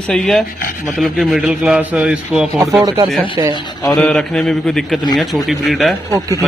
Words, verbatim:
सही है, मतलब कि मिडिल क्लास इसको अफोर्ड कर सकते हैं और रखने में भी कोई दिक्कत नहीं है, छोटी ब्रीड है। ओके।